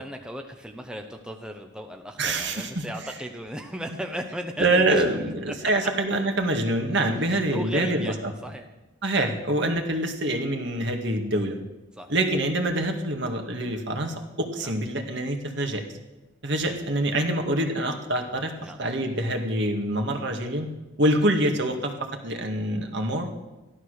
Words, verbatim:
أنك واقف في المخرج تنتظر الضوء الأخضر، يعني سيعتقدون آآ سيعتقدون أنك مجنون، نعم بهذه أو بهذه غريب يعني، البساطة. صحيح، صحيح، أو أنك لست يعني من هذه الدولة. صح، لكن عندما ذهبت لمر لفرنسا نعم، أقسم بالله أنني تفاجأت، تفاجأت أنني عندما أريد أن أقطع الطريق نعم، أقطع علي الذهاب لممر رجلٍ والكل يتوقف فقط لأن أمُر،